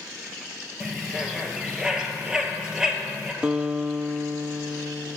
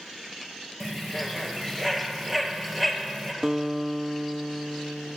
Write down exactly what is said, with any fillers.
(no speech)